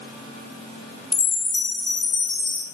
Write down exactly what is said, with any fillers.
(no speech)